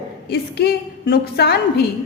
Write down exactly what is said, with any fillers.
इसके नुकसान भी